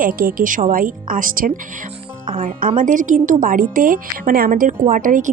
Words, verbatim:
একে একে সবাই আসছেন। আর আমাদের কিন্তু বাড়িতে মানে আমাদের কোয়ার্টারে